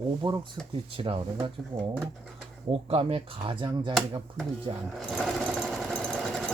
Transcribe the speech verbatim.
오버록 스티치라 그래가지고 옷감의 가장자리가 풀리지 않고